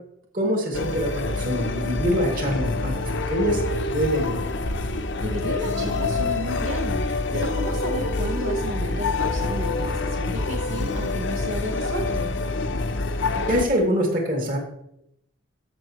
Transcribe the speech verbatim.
¿Cómo se siente la otra persona? Dividir la charla en partes pequeñas duele mucho. Dividir la charla suena muy bien, pero ¿cómo saber cuándo es momento de pausar una conversación difícil aunque no se haya resuelto? Ya si alguno está cansado